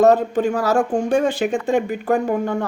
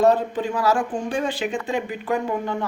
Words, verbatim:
dollar পরিমাণ আরও কমবে, সেক্ষেত্রে বিটকয়েন বা অন্যান্য